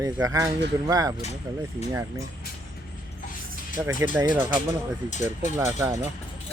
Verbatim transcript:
นี่ก็ห้างอยู่เป็นว่าผมก็เลยสิยากนี่ถ้าก็เฮ็ดได้หรอครับมันก็สิเกิดความล่าช้าเนาะ